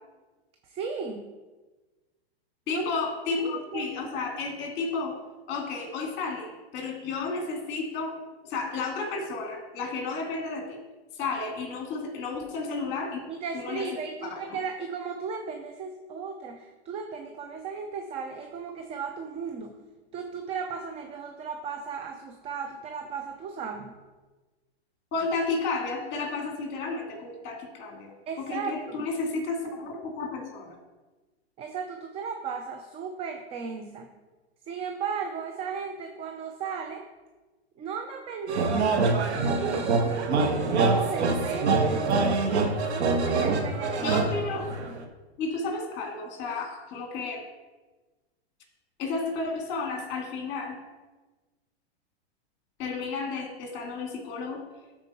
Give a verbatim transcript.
Sí. Tipo, tipo, sí, o sea, es, es tipo, ok, hoy salí, pero yo necesito, o sea, la otra persona, la que no depende de ti, sale y no usa, no usa el celular y Y te tú no escribe y tú necesitas. te quedas, y como tú dependes, esa es otra. Tú dependes y cuando esa gente sale, es como que se va tu mundo. Tú, tú te la pasas nervioso, tú te la pasas asustada, tú te la pasas, tú sabes. Con taquicardia, te la pasas literalmente con taquicardia, porque es que Exacto. tú necesitas saber a esa persona. Exacto, tú te la pasas súper tensa. Sin embargo, esa gente cuando sale, no anda pendiente cómo se ve, no quiere perder el Yo tiempo. opino, y tú sabes algo, o sea, como que esas personas al final terminan de, de estando en el psicólogo